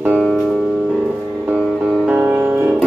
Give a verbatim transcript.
(no speech)